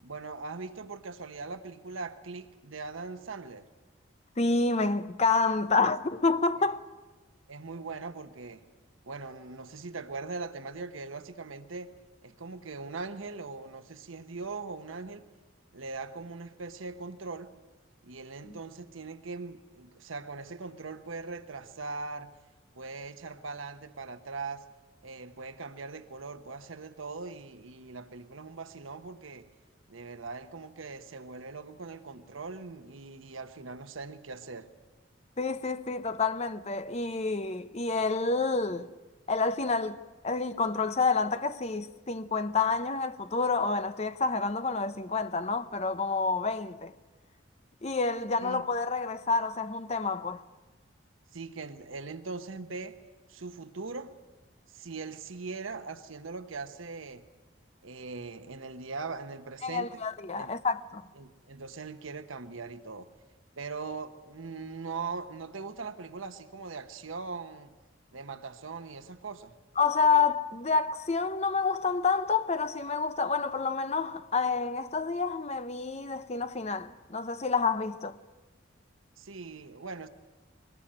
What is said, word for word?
Bueno, ¿has visto por casualidad la película Click de Adam Sandler? Sí, me encanta. Es muy buena porque, bueno, no sé si te acuerdas de la temática que él básicamente es como que un ángel, o no sé si es Dios o un ángel, le da como una especie de control y él entonces tiene que, o sea, con ese control puede retrasar, puede echar para adelante, para atrás, eh, puede cambiar de color, puede hacer de todo y, y la película es un vacilón porque de verdad él como que se vuelve loco con el control y, y al final no sabe ni qué hacer. Sí, sí, sí, totalmente. Y, y él, él al final, el control se adelanta que si cincuenta años en el futuro, o bueno, estoy exagerando con lo de cincuenta, ¿no? Pero como veinte. Y él ya no lo Sí, puede regresar, o sea, es un tema, pues. sí, que él, él entonces ve su futuro si él siguiera haciendo lo que hace eh, en el día, en el En el día a presente. día, en- exacto. en- entonces él quiere cambiar y todo. Pero mm, no, no te gustan las películas así como de acción, de matazón y esas cosas. O sea, de acción no me gustan tanto, pero sí me gusta, bueno, por lo menos eh, en estos días me vi Destino Final. No sé si las has visto. Sí, bueno,